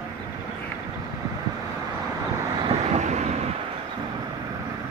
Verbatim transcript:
(no speech)